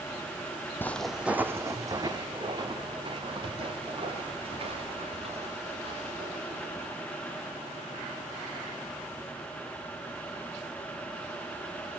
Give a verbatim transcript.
(no speech)